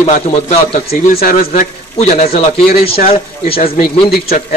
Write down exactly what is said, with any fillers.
ultimátumot beadtak civil szervezetek ugyanezzel a kéréssel, és ez még mindig csak